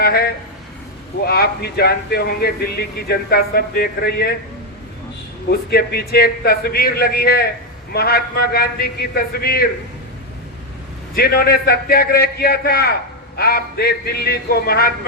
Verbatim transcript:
है वो आप भी जानते होंगे, दिल्ली की जनता सब देख रही है। उसके पीछे एक तस्वीर लगी है, महात्मा गांधी की तस्वीर, जिन्होंने सत्याग्रह किया था। आप दे दिल्ली को महात्मा